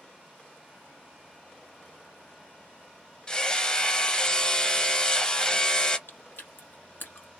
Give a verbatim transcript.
(no speech)